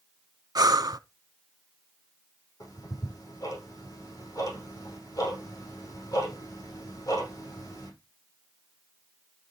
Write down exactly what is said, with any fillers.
(no speech)